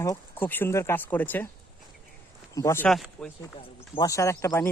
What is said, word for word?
হোক, খুব সুন্দর কাজ করেছে। বসার বসার একটা বানিয়ে